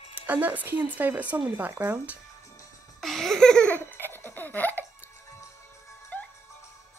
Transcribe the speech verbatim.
And that's Kian's favourite song in the background.